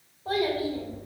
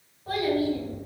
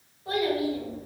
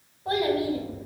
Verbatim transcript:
Hola, Mina.